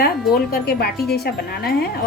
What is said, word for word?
गोल करके बाटी जैसा बनाना है।